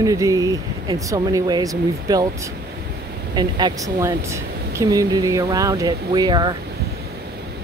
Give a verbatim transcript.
Community in so many ways, and we've built an excellent community around it where